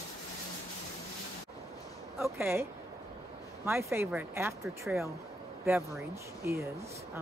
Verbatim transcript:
Okay, my favorite after trail beverage is